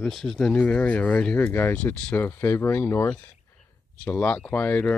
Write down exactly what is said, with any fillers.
This is the new area right here, guys. It's uh, favoring north. It's a lot quieter.